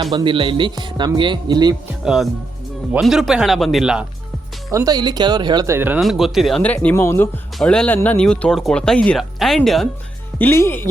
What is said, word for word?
ಬಂದಿಲ್ಲ ಇಲ್ಲಿ, ನಮಗೆ ಇಲ್ಲಿ ಒಂದು ರೂಪಾಯಿ ಹಣ ಬಂದಿಲ್ಲ ಅಂತ ಇಲ್ಲಿ ಕೆಲವರು ಹೇಳ್ತಾ ಇದ್ದಾರೆ. ನನಗೆ ಗೊತ್ತಿದೆ, ಅಂದರೆ ನಿಮ್ಮ ಒಂದು ಅಳಲನ್ನು ನೀವು ತೋಡ್ಕೊಳ್ತಾ ಇದ್ದೀರಾ. ಆ್ಯಂಡ್ ಇಲ್ಲಿ